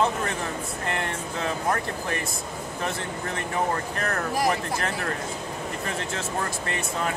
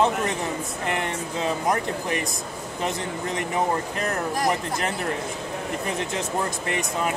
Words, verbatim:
algorithms and the marketplace doesn't really know or care no, what exactly. the gender is, because it just works based on